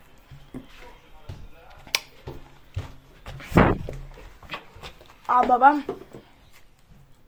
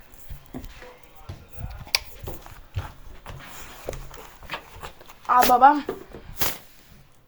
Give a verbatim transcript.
Aa babam